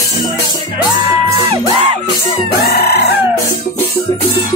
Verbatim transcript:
(no speech)